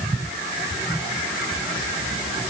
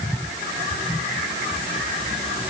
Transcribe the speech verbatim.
(no speech)